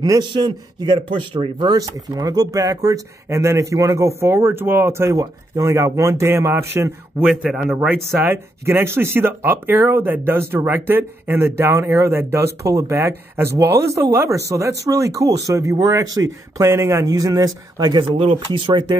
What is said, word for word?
ignition, you got to push the reverse if you want to go backwards. And then if you want to go forwards, well, I'll tell you what, you only got one damn option with it. On the right side, you can actually see the up arrow that does direct it and the down arrow that does pull it back, as well as the lever. So that's really cool. So if you were actually planning on using this like as a little piece right there,